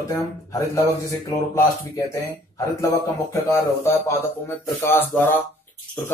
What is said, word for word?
करते हैं हम हरित लवक, जिसे क्लोरोप्लास्ट भी कहते हैं। हरित लवक का मुख्य कार्य होता है पादपों में प्रकाश द्वारा